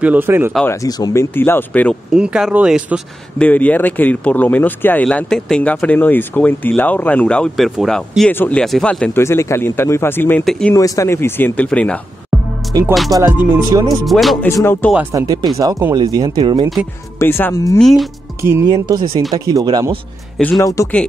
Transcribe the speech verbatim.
los frenos. Ahora, sí son ventilados, pero un carro de estos debería requerir por lo menos que adelante tenga freno de disco ventilado, ranurado y perforado. Y eso le hace falta, entonces se le calientan muy fácilmente y no es tan eficiente el frenado. En cuanto a las dimensiones, bueno, es un auto bastante pesado, como les dije anteriormente, pesa mil quinientos sesenta kilogramos. Es un auto que